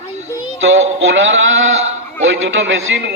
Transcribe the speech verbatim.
তো ওনারা ওই দুটো মেশিন